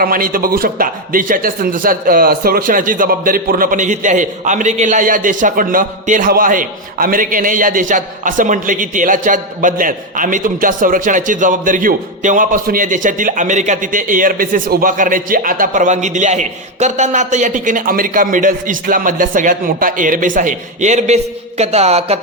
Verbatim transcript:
प्रमाणे इथं बघू शकता देशाच्या संरक्षणाची जबाबदारी पूर्णपणे घेतली आहे. अमेरिकेला या देशाकडनं तेल हवं आहे. अमेरिकेने या देशात असं म्हटले की तेलाच्या बदल्यात आम्ही तुमच्या संरक्षणाची जबाबदारी घेऊ. तेव्हापासून या देशातील अमेरिका तिथे एअर बेसेस उभा करण्याची आता परवानगी दिली आहे. करताना आता या ठिकाणी अमेरिका मिडल ईस्टला मधल्या सगळ्यात मोठा एअरबेस आहे. एअरबेस कता